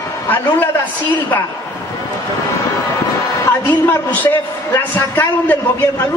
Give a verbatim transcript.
A Lula da Silva, a Dilma Rousseff, la sacaron del gobierno.